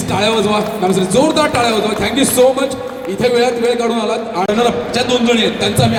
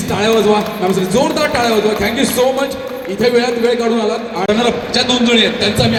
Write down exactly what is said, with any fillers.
टाळ्या वाजवा, जोरदार टाळ्या वाजवा. Thank you so much. इथे वेळात वेळ काढून आलात. ज्या दोन जणी आहेत त्यांचा मी